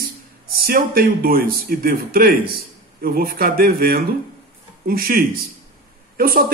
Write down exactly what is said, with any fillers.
Se eu tenho dois e devo três, eu vou ficar devendo um x. Eu só tenho